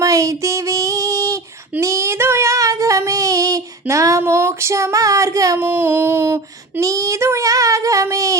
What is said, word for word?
మైతివి నీదు యాగమే నా మోక్ష మార్గము నీదు యాగమే